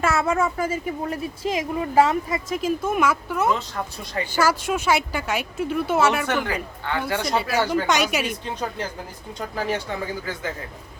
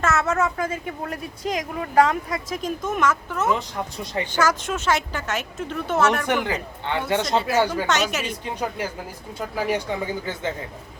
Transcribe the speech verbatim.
আবারও আপনাদেরকে বলে দিচ্ছি এগুলোর দাম থাকছে কিন্তু মাত্র সাতশো ষাট টাকা। একটু দ্রুত অর্ডার করবেন, একদম পাইকারি। স্ক্রিনশট নিয়ে আসবেন, স্ক্রিনশট না নিয়ে আসলে আমরা কিন্তু ড্রেস দেখাই না।